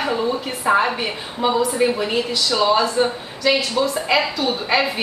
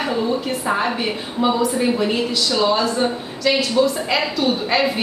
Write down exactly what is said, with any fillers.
look, sabe? Uma bolsa bem bonita, estilosa. Gente, bolsa é tudo, é vida.